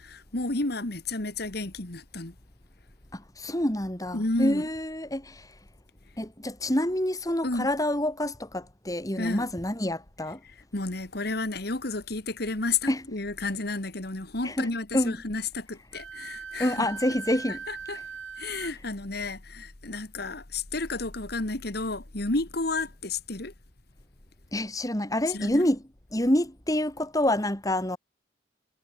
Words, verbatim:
もう今めちゃめちゃ元気になったの。あ、そうなんだ。うん、へえ。え、じゃあちなみにその体を動かすとかっていうの、うん、まず何やった？もうね、これはね、よくぞ聞いてくれましたっていう感じなんだけどね、本当に私は話したくって。うん、あ、ぜひぜひ。あのね、なんか知ってるかどうかわかんないけど、ユミコアって知ってる？え、知らない。あれ、知らない。弓、弓っていうことはなんかあの